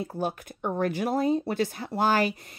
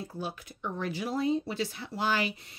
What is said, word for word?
looked originally, which is why